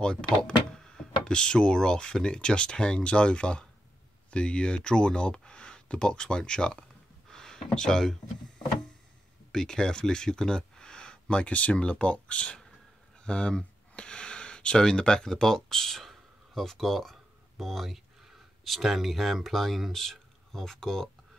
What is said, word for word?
I pop the saw off and it just hangs over the uh, drawer knob, the box won't shut. So be careful if you're going to make a similar box. Um, so in the back of the box I've got my Stanley hand planes, I've got